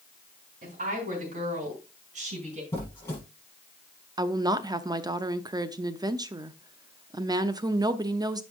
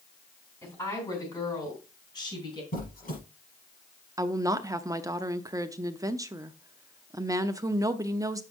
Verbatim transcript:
If I were the girl she began... I will not have my daughter encourage an adventurer, a man of whom nobody knows